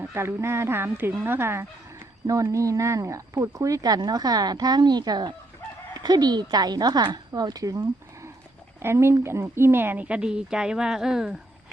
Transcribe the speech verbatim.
กรุณาถามถึงเนาะค่ะโน่นนี่นั่นพูดคุยกันเนาะค่ะทางนี้ก็คือดีใจเนาะค่ะเราถึงแอดมินกันอีแม่นี่ก็ดีใจว่าเออ